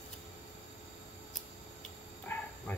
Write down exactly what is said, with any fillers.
My